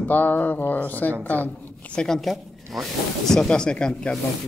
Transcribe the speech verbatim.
sept heures cinquante-quatre? Oui. dix-sept heures cinquante-quatre. Donc,